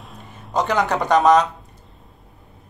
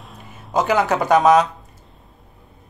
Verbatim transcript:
Oke, langkah pertama,